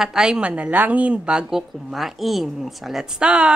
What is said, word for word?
at ay manalangin bago kumain. So let's start!